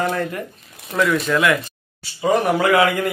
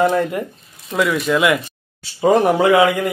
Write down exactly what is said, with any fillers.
ായിട്ട് ഉള്ളൊരു വിഷയം അല്ലേ. അപ്പോൾ നമ്മൾ കാണിക്കുന്ന